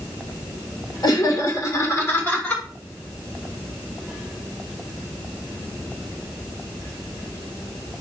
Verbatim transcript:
(no speech)